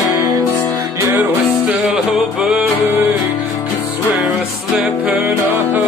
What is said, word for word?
streets, yet we're still hoping, 'cause we're a slip and a